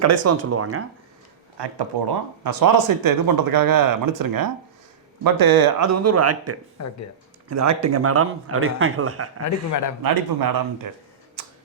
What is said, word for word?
கடைசியில் தான் சொல்லுவாங்க ஆக்டை போடும். நான் சுவாரஸ்யத்தை இது பண்ணுறதுக்காக மன்னிச்சிருங்க, பட்டு அது வந்து ஒரு ஆக்டு. ஓகே, இது ஆக்டுங்க மேடம் அப்படின்னாங்கல்ல, நடிப்பு மேடம் நடிப்பு மேடம்ன்ட்டு